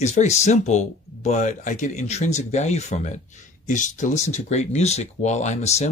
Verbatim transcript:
is very simple, but I get intrinsic value from it, is to listen to great music while I'm assembling.